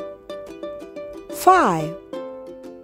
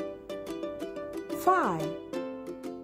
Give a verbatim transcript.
five